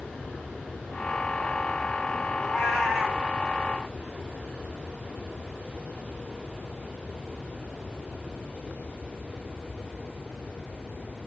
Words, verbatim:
(no speech)